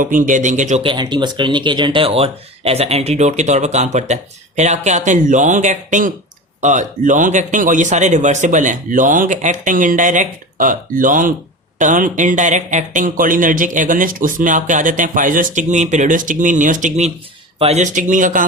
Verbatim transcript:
Protein दे देंगे जो कि एंटी मस्कुलिनिक एजेंट है और एज अ एंटीडोट के तौर पर काम करता है। फिर आपके आते हैं लॉन्ग एक्टिंग लॉन्ग एक्टिंग और ये सारे रिवर्सिबल हैं। Long acting indirect long term indirect acting cholinergic agonist, उसमें आपके आ जाते हैं फाइजोस्टिग्मीन, पेरिडोस्टिग्मीन, नियोस्टिग्मीन। फाइजोस्टिग्मीन का काम